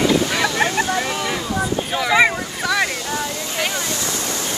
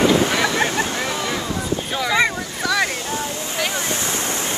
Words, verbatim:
Sorry, we're excited.